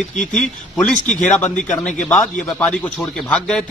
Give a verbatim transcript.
की थी। पुलिस की घेराबंदी करने के बाद ये व्यापारी को छोड़ के भाग गए थे।